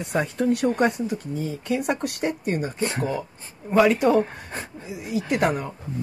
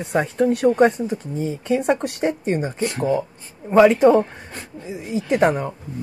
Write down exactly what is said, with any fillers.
さ、人に紹介するときに検索してっていうのは結構割と言ってたの。